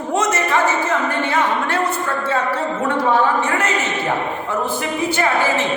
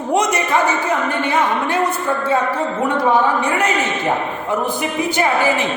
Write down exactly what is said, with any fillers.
वो देखा देखी हमने नहीं, हमने उस प्रज्ञा के गुण द्वारा निर्णय नहीं किया और उससे पीछे हटे नहीं।